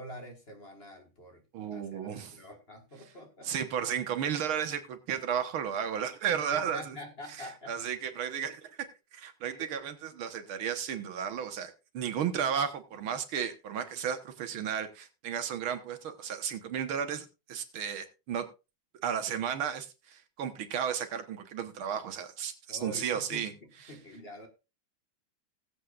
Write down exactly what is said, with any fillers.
dólares semanal por hacer Uh, ese trabajo. sí, por cinco mil dólares yo cualquier trabajo lo hago, la verdad. Así, así que prácticamente, prácticamente lo aceptaría sin dudarlo. O sea, ningún trabajo, por más que, por más que seas profesional, tengas un gran puesto, o sea, cinco mil dólares este, no, a la semana es complicado de sacar con cualquier otro trabajo. O sea, es, es un sí o sí. Ya